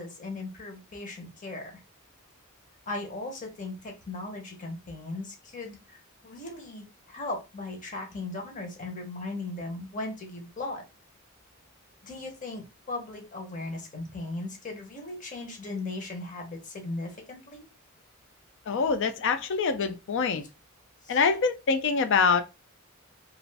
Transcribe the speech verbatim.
and improve patient care. I also think technology campaigns could really help by tracking donors and reminding them when to give blood. Do you think public awareness campaigns could really change donation habits significantly? Oh, that's actually a good point. And I've been thinking about